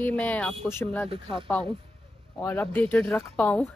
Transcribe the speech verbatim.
मैं आपको शिमला दिखा पाऊँ और अपडेटेड रख पाऊँ।